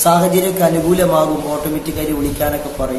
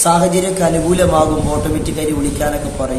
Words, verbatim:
സാഹചര്യമൊക്കെ അനുകൂലമാകുമ്പോൾ ഓട്ടോമാറ്റിക്കായി വിളിക്കാനൊക്കെ പറയും.